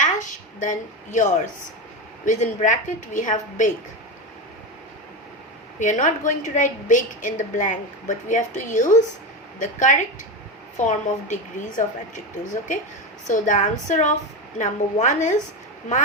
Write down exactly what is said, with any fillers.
dash, then yours. Within bracket we have big. We are not going to write big in the blank, but we have to use the correct form of degrees of adjectives. Okay, so the answer of number one is